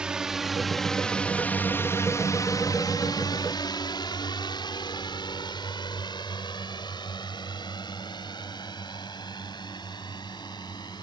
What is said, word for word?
(no speech)